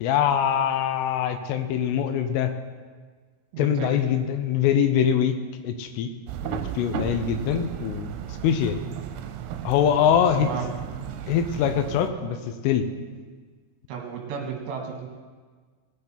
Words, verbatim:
يا الشامبيون المقرف ده الشامبيون ضعيف جدا فيري فيري ويك اتش بي اتش بي قليل جدا سكويشي هو اه هيتس هيتس لايك ا تراك بس ستيل. طب والتابلت بتاعته دي